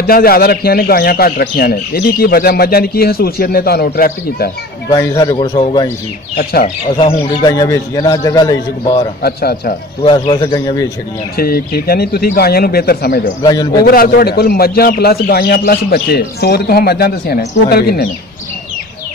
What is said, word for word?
मझां ज़्यादा रखियां ने गायां घट रखियां ने इहदी की वजह मझां दी की खसूसियत ने तुहानूं अट्रैक्ट कीता है? गाई साडे कोल सौ गाई सी। अच्छा असां हुण गाइयां बेचियां ना जगह लई सी बाहर। अच्छा अच्छा तो इस वास्ते गाइयां बेच छड़ियां। ठीक ठीक यानी तुसीं गाइयां नूं बेहतर समझदे हो? गाइयां नूं ओवरऑल तुहाडे कोल मझां प्लस गाइयां प्लस बच्चे सौ ते तुहां मझां दसियां ने टोटल किन्ने ने?